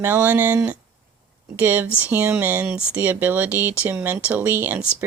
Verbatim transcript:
Melanin gives humans the ability to mentally and spiritually